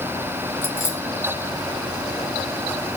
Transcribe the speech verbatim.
(no speech)